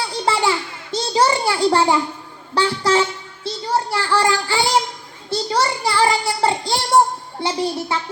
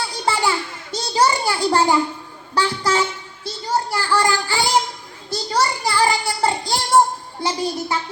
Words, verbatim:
Ibadah, tidurnya ibadah. Bahkan tidurnya orang alim, tidurnya orang yang berilmu lebih ditakutkan